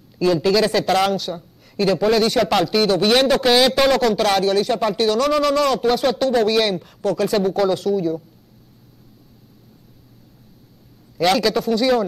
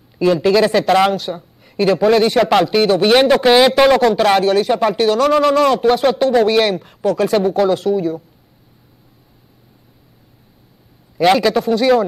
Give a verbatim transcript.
Y el tigre se tranza. Y después le dice al partido, viendo que es todo lo contrario, le dice al partido, no, no, no, no, tú eso estuvo bien, porque él se buscó lo suyo. Es así que esto funciona.